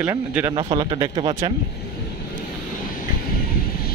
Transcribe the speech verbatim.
যেটা আপনার ফলকটা দেখতে পাচ্ছেন।